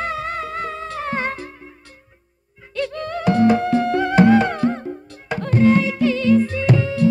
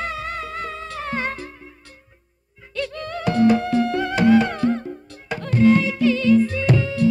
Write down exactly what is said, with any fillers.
(no speech)